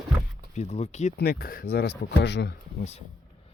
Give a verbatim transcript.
підлокітник. Зараз покажу ось